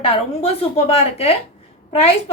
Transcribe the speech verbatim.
ரொம்ப சூப்பராக இருக்குது. ப்ரைஸ்